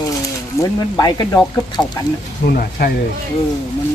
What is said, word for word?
เหมือนเหมือนใบกระดอกกับเท่ากันนู่นน่ะใช่เลยเออมัน